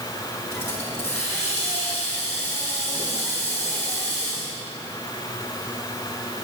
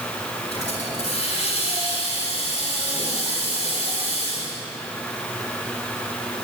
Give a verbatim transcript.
(no speech)